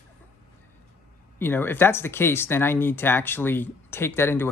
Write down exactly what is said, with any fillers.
you know, if that's the case, then I need to actually take that into